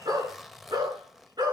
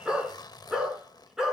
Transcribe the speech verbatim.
(no speech)